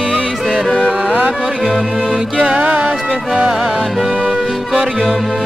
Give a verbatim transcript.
Ύστερα χωριό μου κι ας πεθάνω, χωριό μου.